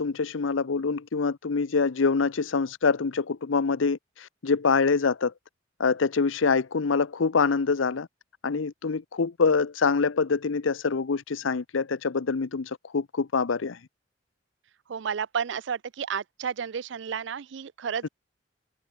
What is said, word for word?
तुमच्याशी मला बोलून किंवा तुम्ही ज्या जेवणाचे संस्कार तुमच्या कुटुंबामध्ये जे पाळले जातात अ, त्याच्याविषयी ऐकून मला खूप आनंद झाला आणि तुम्ही खूप अ, चांगल्या पद्धतीने त्या सर्व गोष्टी सांगितल्या. त्याच्याबद्दल मी तुमचा खूप खूप आभारी आहे. हो, मला पण असं वाटतं, की आजच्या जनरेशनला ना, ही खरंच